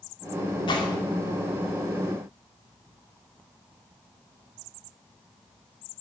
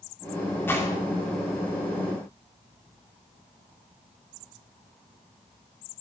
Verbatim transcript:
(no speech)